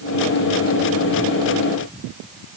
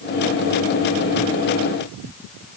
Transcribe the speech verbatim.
(no speech)